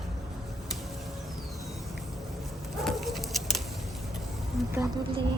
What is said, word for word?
Magkano ulit?